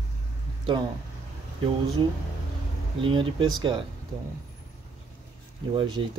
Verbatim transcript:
Então, eu uso linha de pescar, então eu ajeito